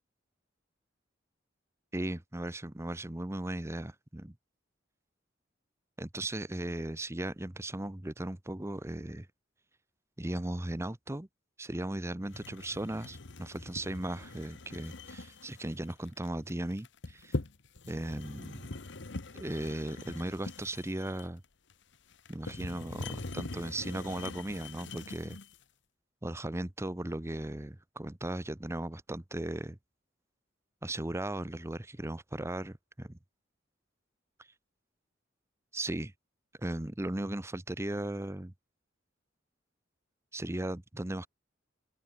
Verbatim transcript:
Sí, me parece, me parece muy, muy buena idea. Mm. Entonces, eh, si ya, ya empezamos a completar un poco, eh, iríamos en auto, seríamos idealmente ocho personas, nos faltan seis más, eh, que si es que ya nos contamos a ti y a mí. Em, eh, el mayor gasto sería, me imagino, tanto benzina como la comida, ¿no? Porque alojamiento, por lo que comentabas, ya tenemos bastante asegurado en los lugares que queremos parar. em, sí, em, lo único que nos faltaría sería dónde más.